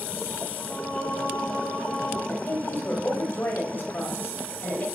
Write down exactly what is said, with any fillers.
We're overjoyed at this process, and it makes